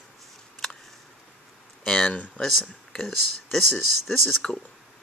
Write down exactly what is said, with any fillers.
and listen, because this is this is cool.